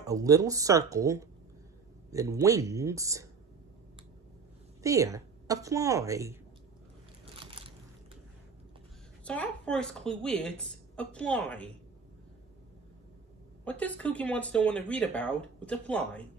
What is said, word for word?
a little circle, then wings. There, a fly. So our first clue is a fly. What does Cookie Monster want to read about with a fly?